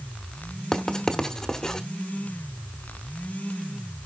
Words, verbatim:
(no speech)